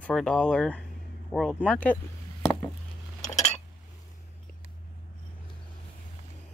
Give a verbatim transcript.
for a dollar World Market.